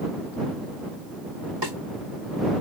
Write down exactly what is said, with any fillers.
(no speech)